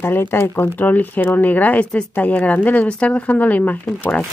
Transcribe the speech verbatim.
paleta de control ligero negra. Esta es talla grande. Les voy a estar dejando la imagen por aquí.